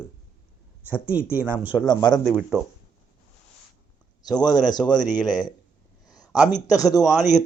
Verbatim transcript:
சத்தியத்தை நாம் சொல்ல மறந்து விட்டோம். சகோதர சகோதரிகளே, அமித்தகது ஆலிக